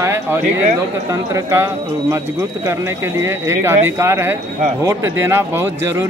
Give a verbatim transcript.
है और ये लोकतंत्र का मजबूत करने के लिए एक अधिकार है। वोट देना बहुत जरूरी